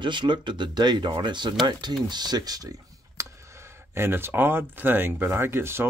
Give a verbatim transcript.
just looked at the date on it. It's a nineteen sixty. And it's an odd thing, but I get so